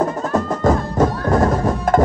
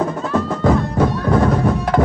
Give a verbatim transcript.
(no speech)